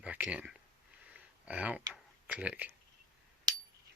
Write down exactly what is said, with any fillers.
back in, out, click,